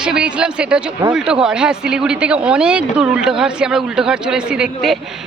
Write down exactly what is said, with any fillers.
সে বেরিয়েছিলাম সেটা হচ্ছে উল্টো ঘর। হ্যাঁ, শিলিগুড়ি থেকে অনেক দূর উল্টো ঘর, সে আমরা উল্টো ঘর চলে এসেছি দেখতে।